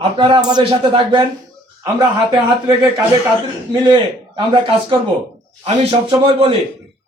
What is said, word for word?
আপনারা আমাদের সাথে থাকবেন, আমরা হাতে হাত রেখে কাঁধে কাঁধ মিলে আমরা কাজ করব। আমি সবসময় বলি